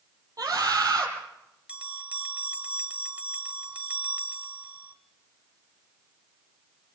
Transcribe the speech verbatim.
(no speech)